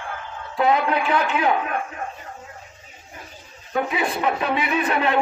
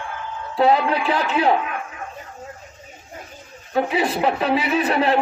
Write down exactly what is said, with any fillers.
तो आपने क्या किया? तो किस बदतमीजी से